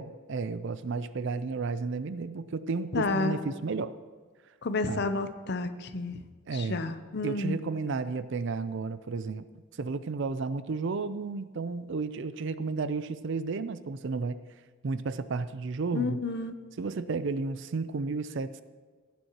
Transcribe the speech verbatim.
É, eu gosto mais de pegar a linha Ryzen da A M D, porque eu tenho um custo-benefício melhor. Começar tá? a anotar aqui, é, já. Eu hum. te recomendaria pegar agora, por exemplo, você falou que não vai usar muito o jogo, então eu te, eu te recomendaria o X três D, mas como você não vai muito para essa parte de jogo, uhum. se você pega ali uns cinco mil e setecentos